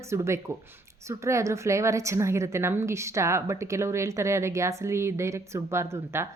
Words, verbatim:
ಸುಡಬೇಕು. ಸುಟ್ಟರೆ ಅದ್ರ ಫ್ಲೇವರೇ ಚೆನ್ನಾಗಿರುತ್ತೆ, ನಮಗಿಷ್ಟ. ಬಟ್ ಕೆಲವ್ರು ಹೇಳ್ತಾರೆ ಅದೇ ಗ್ಯಾಸಲ್ಲಿ ಡೈರೆಕ್ಟ್ ಸುಡಬಾರ್ದು ಅಂತ.